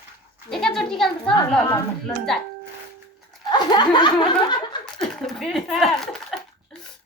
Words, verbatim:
एकैचोटि निकाल्नु छ ल ल ल जा